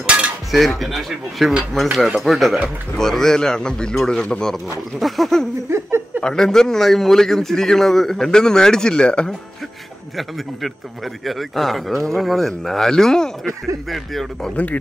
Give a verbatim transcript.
ശരി ഷിബു മനസ്സിലായിട്ടോ പോയിട്ട് വരാം. വെറുതെ അല്ലേ അണ്ണൻ ബില്ല് കൊടുക്കണ്ടെന്ന് പറഞ്ഞത്. അണ്ണൻ എന്താണ് ഈ മൂലയ്ക്കൊന്നും ചിരിക്കണത്? എന്റെ ഒന്നും മേടിച്ചില്ല ഞാൻ നിന്റെ അടുത്ത് മര്യാദ. എന്നാലും ഒന്നും